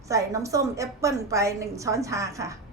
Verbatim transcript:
ใส่น้ำส้มแอปเปิ้ลไปหนึ่งช้อนชาค่ะ